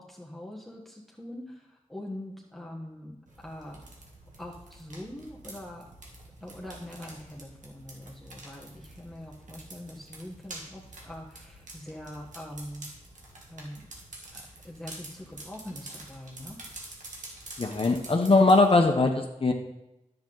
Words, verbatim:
zu Hause zu tun und ähm, äh, auch Zoom oder, oder mehr beim Telefon oder so, weil ich kann mir ja auch vorstellen, dass Zoom vielleicht auch äh, sehr, ähm, äh, sehr gut zu gebrauchen ist dabei, ne? Ja, also normalerweise weitestgehend.